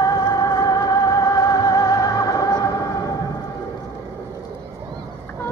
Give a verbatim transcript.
(no speech)